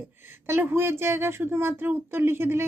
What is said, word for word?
তাহলে হুয়ের জায়গায় শুধুমাত্র উত্তর লিখে দিলে